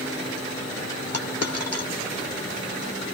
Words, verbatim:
(no speech)